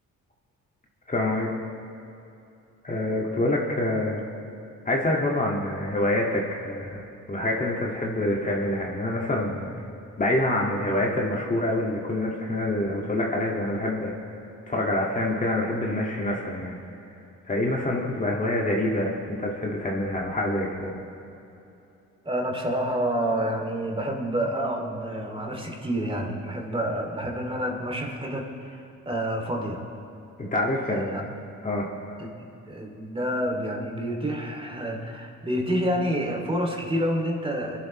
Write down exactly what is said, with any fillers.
فاهم. أه كنت بقول لك، أه عايز اسالك برضه عن هواياتك، أه والحاجات اللي انت بتحب تعملها. يعني انا مثلا بعيدا عن الهوايات المشهوره قوي اللي كل الناس بتعملها زي ما بقول لك عليها، زي انا بحب اتفرج على افلام وكده، انا بحب المشي مثلا يعني. فايه مثلا ممكن تبقى هوايه غريبه انت بتحب تعملها او حاجه زي كده؟ انا بصراحه يعني بحب اقعد مع نفسي كتير، يعني بحب بحب ان انا اتمشى في حتت آه، فاضيه. انت عارف يعني. آه، اه. ده يعني بيتيح آه، بيتيح يعني فرص كتير قوي ان انت